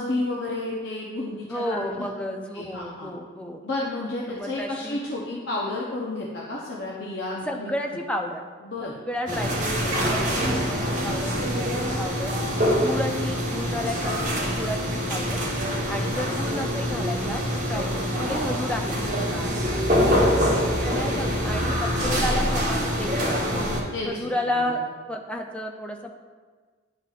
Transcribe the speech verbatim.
हत्ती वगैरे ते भिंतीच्या हो, दारात घालतात मगज. ते. हो, हां, हां. हो, हो. बरं म्हणजे तर मग त्याचं एक अशी त्याची छोटी पावडर करून घेता का सगळ्या बिया हे सगळ्याची करून? पावडर. बरं. सगळ्या ड्राय फ्रुट्सची पावडर, बदामाची पावडर, शेवयाची पावडर, गूळ आणि गूळ झाल्यानंतर गुळाची पावडर आणि जर गूळ नसेल घालायचा ड्राय फ्रुट्समध्ये खजूर आहे आणि अक्रोडाला स्वतःचं तेल असतं. तेल खजुराला सुटतं. स्वतःचं थोडंसं